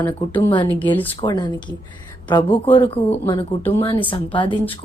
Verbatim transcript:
మన కుటుంబాన్ని గెలుచుకోవడానికి, ప్రభు కొరకు మన కుటుంబాన్ని సంపాదించుకో